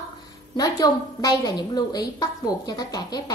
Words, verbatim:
Nói chung đây là những lưu ý bắt buộc cho tất cả các bạn.